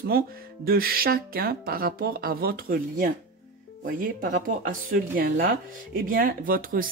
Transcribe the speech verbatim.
de chacun par rapport à votre lien. Voyez, par rapport à ce lien-là, eh bien, votre